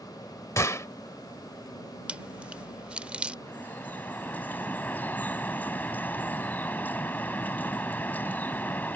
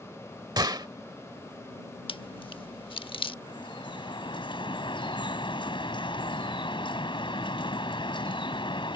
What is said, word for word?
(no speech)